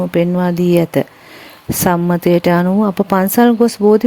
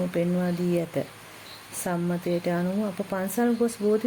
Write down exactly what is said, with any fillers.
පෙන්වා දී ඇත. සම්මතයට අනුව අප පන්සල් ගොස් බෝධි